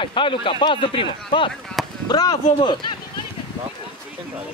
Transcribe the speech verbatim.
Hai, Luca, pas de primă, pas! Bravo, mă!